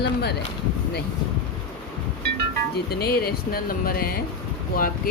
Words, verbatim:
number है नहीं, जितने रेशनल नंबर हैं वो आपके